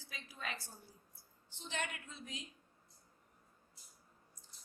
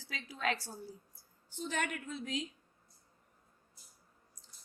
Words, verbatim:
respect to x only, so that it will be